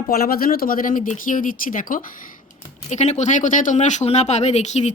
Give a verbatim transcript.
পলা বাঁধানো তোমাদের আমি দেখিয়ে দিচ্ছি। দেখো এখানে কোথায় কোথায় তোমরা সোনা পাবে দেখিয়ে দিচ্ছি।